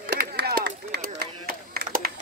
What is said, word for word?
Good job.